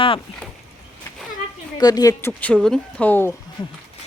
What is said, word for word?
เกิดเหตุฉุกเฉินโทร